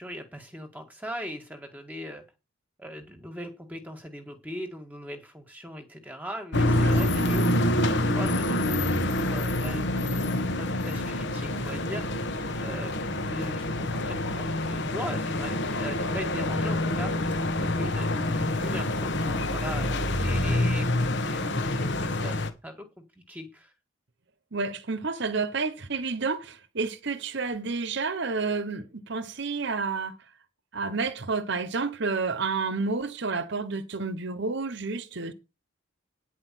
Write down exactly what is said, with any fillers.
tu vois, il y a pas si longtemps que ça et ça va donner, heu heu, de nouvelles compétences à développer, donc de nouvelles fonctions et cetera. Mais c'est vrai que moi, dans une tâche critique, on va dire, heu, je moi, tu vois, heu, de pas être dérangé en tout cas, parce que j'ai voilà, et c'est un peu compliqué. Ouais, je comprends, ça doit pas être évident. Est-ce que tu as déjà, hem, pensé à à mettre, heu, par exemple, heu, un mot sur la porte de ton bureau, juste, heu